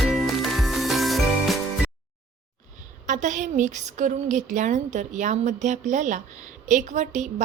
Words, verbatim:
आता हे मिक्स करून घेतल्यानंतर यामध्ये आपल्याला एक वाटी